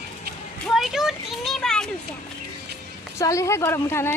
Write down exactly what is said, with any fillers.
চোৱালীহে গৰম উঠা নাই।